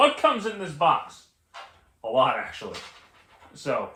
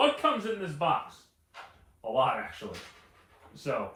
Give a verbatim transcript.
What comes in this box? A lot, actually. So,